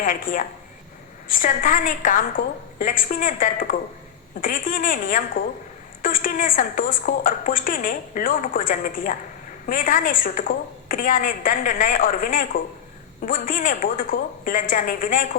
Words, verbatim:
किया। श्रद्धा ने काम को, लक्ष्मी ने दर्प को, धृति ने नियम को, तुष्टि ने संतोष को और पुष्टि ने लोभ को जन्म दिया। मेधा ने श्रुत को, क्रिया ने दंड, नय और विनय को, बुद्धि ने बोध को, लज्जा ने विनय को